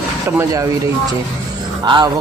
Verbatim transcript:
મજા આવી રહી છે. આ